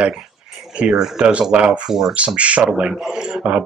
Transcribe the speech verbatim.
here does allow for some shuttling. Uh,